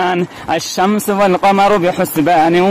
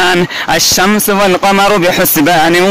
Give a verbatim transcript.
الشمس والقمر بحسبان